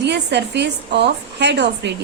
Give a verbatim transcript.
radius surface of head of radius.